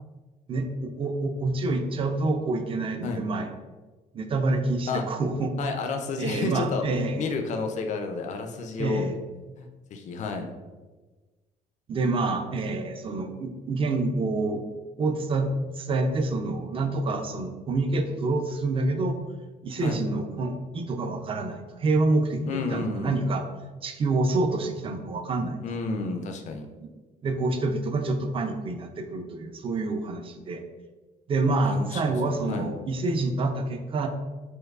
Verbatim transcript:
ね、おおオチを言っちゃうと、こういけないので、はい。まあ、ネタバレ禁止であ、こはい、あらすう、じ、ええ、ちょっまあ、と見える可能性があるので、あらすじえ、をええ。ぜひ、はい。で、まあ、ええ、その、言語をつた伝えて、その、なんとかそのコミュニケート取ろうとするんだけど、異星はい。人のこの意図がわからないと。平和目的うんうで来たのか、何んか地球を襲おうとしてきたのかわかんないと。うん。うーん、確かに。で、こう人々がちょっとパニックになってくるという、そういうお話で。で、まあ、あ、面白最後はそう。はい。その異星人と会った結果